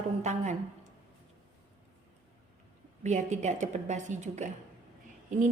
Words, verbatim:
sarung tangan biar tidak cepat basi juga. Ini